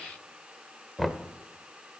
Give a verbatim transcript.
(no speech)